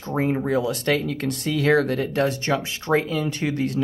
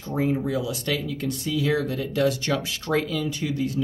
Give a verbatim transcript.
green real estate. And you can see here that it does jump straight into these